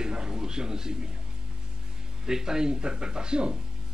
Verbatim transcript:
La revolución en sí misma. De esta interpretación